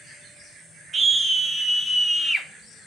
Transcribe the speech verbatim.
(no speech)